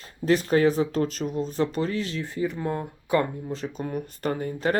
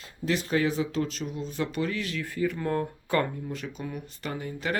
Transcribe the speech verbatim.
Диска я заточував в Запоріжжі, фірма Камі, може кому стане інтересно.